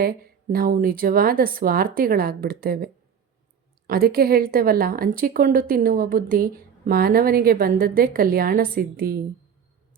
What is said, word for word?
ನಾವು ನಿಜವಾದ ಸ್ವಾರ್ಥಿಗಳಾಗ್ಬಿಡ್ತೇವೆ. ಅದಕ್ಕೆ ಹೇಳ್ತೇವಲ್ಲ, ಹಂಚಿಕೊಂಡು ತಿನ್ನುವ ಬುದ್ಧಿ ಮಾನವನಿಗೆ ಬಂದದ್ದೇ ಕಲ್ಯಾಣ ಸಿದ್ಧಿ.